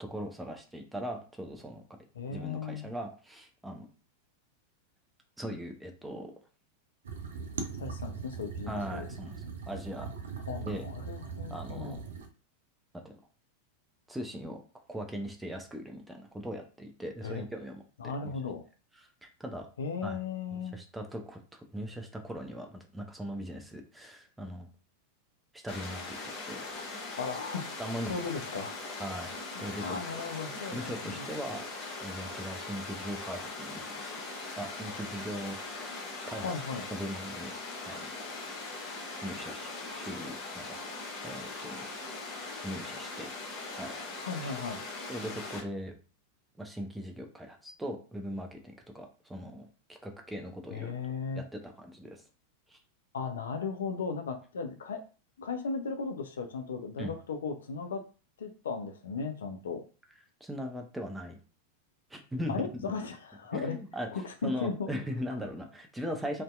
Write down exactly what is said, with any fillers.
ところを探していたらちょうどその会自分の会社があのそういうえっとはいそうなんですよアジアであのなんていうの通信を小分けにして安く売るみたいなことをやっていてそれに興味を持って入社してただ、はい、入社したとこと入社した頃にはなんかそのビジネスあの下火になっていっちゃってああ、そうですか。はい。それで部署としては全然違う新規事業開発にあ新規事業開発の部門に入社しなんかえっと入社してはい。それでそこでまあ新規事業開発とウェブマーケティングとかその企画系のことをいろいろとやってた感じです。あ、なるほど。なんかじゃあかい会社のやってることとしてはちゃんと大学とこうつながってたんですね、ちゃんと。つながってはない。あれつながってないあそのなんだろうな自分の最初